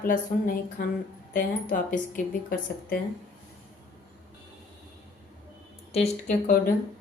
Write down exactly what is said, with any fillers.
लहसुन नहीं खाते हैं तो आप स्किप भी कर सकते हैं। टेस्ट के अकॉर्डिंग